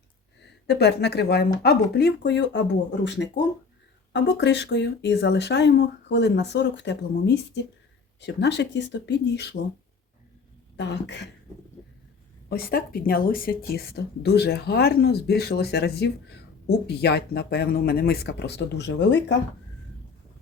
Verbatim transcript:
Тепер накриваємо або плівкою, або рушником, або кришкою і залишаємо хвилин на сорок в теплому місці, щоб наше тісто підійшло. Так, ось так піднялося тісто. Дуже гарно, збільшилося разів у п'ять, напевно. У мене миска просто дуже велика.